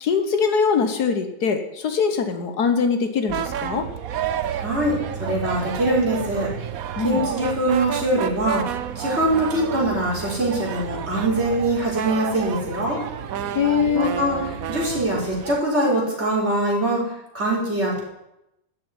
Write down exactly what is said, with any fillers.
金継ぎのような修理って初心者でも安全にできるんですか？はい、それができるんです。金継ぎ風の修理は市販のキットなら初心者でも安全に始めやすいんですよ。へえ。また樹脂や接着剤を使う場合は換気や